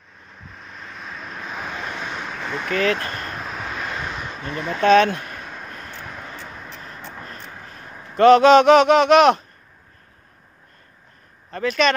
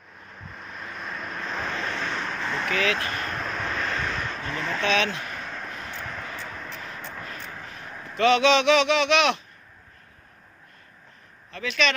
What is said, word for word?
bukit, yung jembatan. Go, go, go, go, go. Habiskan.